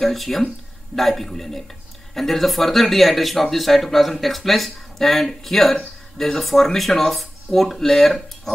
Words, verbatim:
calcium dipigulanate. And there is a further dehydration of the cytoplasm takes place, and here there is a formation of coat layer